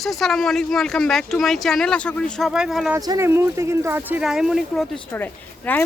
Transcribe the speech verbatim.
আসসালামু আলাইকুম, welcome back to my channel. আশা করি সবাই ভালো আছেন। এই মুহূর্তে কিন্তু আছি রায়মণি ক্লথ স্টোরে।